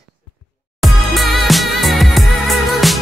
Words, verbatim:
(no speech)